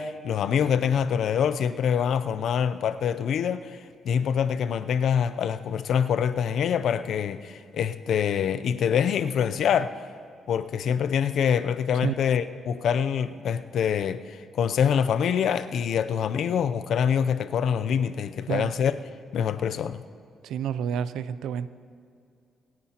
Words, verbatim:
Los amigos que tengas a tu alrededor siempre van a formar parte de tu vida y es importante que mantengas a las personas correctas en ella para que este, y te dejes influenciar, porque siempre tienes que Sí, prácticamente buscar este, consejos en la familia y a tus amigos, buscar amigos que te corran los límites y que te hagan claro. ser mejor persona. Sí, no rodearse de gente buena.